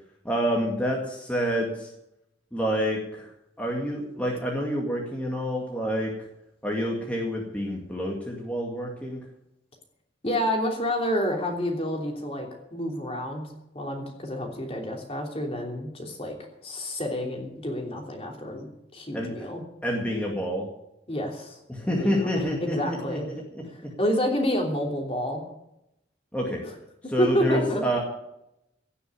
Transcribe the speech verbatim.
Um, that said, like, are you like I know you're working and all, like, are you okay with being bloated while working? Yeah, I'd much rather have the ability to like move around while I'm because it helps you digest faster than just like sitting and doing nothing after a huge And meal. and being a ball. Yes, being a ball. Exactly. At least I can be a mobile ball. Okay. So there's uh